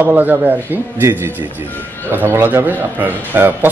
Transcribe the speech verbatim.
বলা যাবে আর কি। জি জি জি জি জি কথা বলা যাবে আপনার